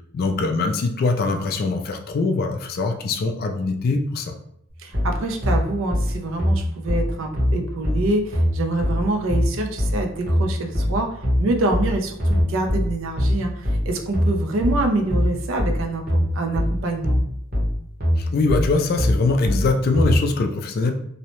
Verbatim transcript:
Donc, heu, même si toi, tu as l'impression d'en faire trop, voilà, il faut savoir qu'ils sont habilités pour ça. Après, je t'avoue, hein, si vraiment je pouvais être un peu épaulée, j'aimerais vraiment réussir, tu sais, à décrocher le soir, mieux dormir et surtout garder de l'énergie, hein. Est-ce qu'on peut vraiment améliorer ça avec un impo un accompagnement? Oui, bah, tu vois, ça, c'est vraiment exactement les choses que le professionnel